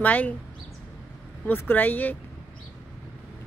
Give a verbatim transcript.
Smile, मुस्कुराइए।